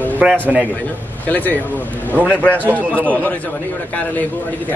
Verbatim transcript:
प्रयास भने के त्यसलाई चाहिँ अब रोक्ने प्रयास गर्नुहुन्छ भने एउटा कार्यालयको अलिकति